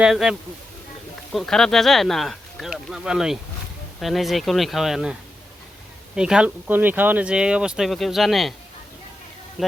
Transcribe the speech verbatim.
খারাপ দেওয়া যায় না, খারাপ না, ভালোই মানে যে কলমি খাওয়ায় না। এই খাল কলমি খাওয়ানো যে অবস্থা কেউ জানে?